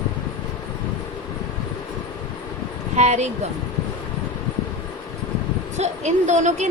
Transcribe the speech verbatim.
Harry गम। सो इन दोनों के